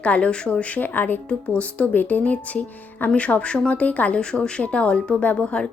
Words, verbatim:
কালো সর্ষে আর একটু পোস্ত বেটে নিচ্ছি। আমি সবসময়তেই কালো সর্ষেটা অল্প ব্যবহার